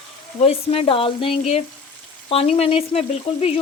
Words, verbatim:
वो इसमें डाल देंगे। पानी मैंने इसमें बिल्कुल भी